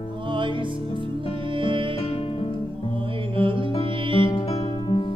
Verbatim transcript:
Heiße Flecken meiner Liebe